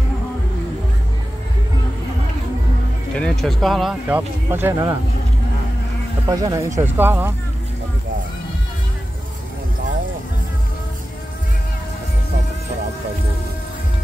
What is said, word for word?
今天 interest 高了，叫八千的了，八千的 interest 高了。